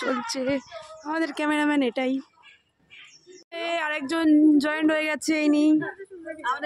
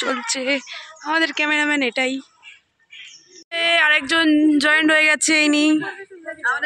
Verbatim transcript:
চলছে আমাদের ক্যামেরাম্যান এটাই। আরেকজন জয়েন্ট হয়ে গেছে ইনি।